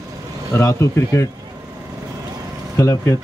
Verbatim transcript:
Ratu cricket club के